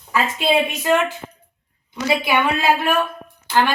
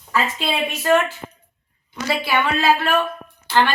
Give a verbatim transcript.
আজকের এপিসোড আমাদের কেমন লাগলো